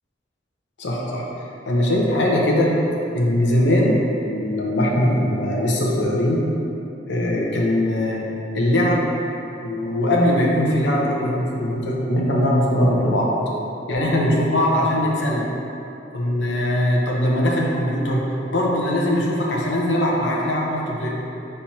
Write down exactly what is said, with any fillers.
صح، صح. أنا شايف حاجة كده، إن زمان لما إحنا كنا لسه صغيرين، آه، كان آه، اللعب، وقبل ما يكون في لعب وقبل ما يكون في كمبيوتر، كنا إحنا بنعرف نقرب لبعض. يعني إحنا بنشوف بعض عشان نتسلى. كنا طب لما دخل الكمبيوتر، برضه أنا لازم أشوفك عشان أنزل ألعب معاك لعب مالتي بلاير.